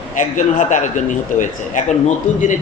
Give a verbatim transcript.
একজনের হাতে আরেকজন নিহত হয়েছে। এখন নতুন যিনি